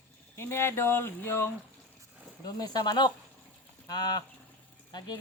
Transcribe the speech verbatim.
Ini idol yung dumi sa manok. Ah, naging